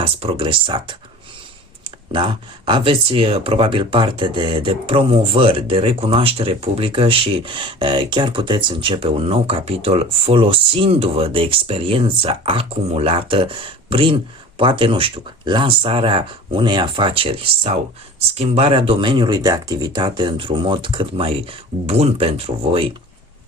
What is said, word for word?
ați progresat. Da? Aveți probabil parte de, de promovări, de recunoaștere publică și e, chiar puteți începe un nou capitol folosindu-vă de experiența acumulată prin, poate, nu știu, lansarea unei afaceri sau schimbarea domeniului de activitate într-un mod cât mai bun pentru voi,